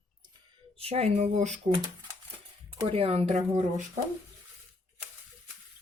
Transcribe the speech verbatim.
чайну ложку коріандра горошка,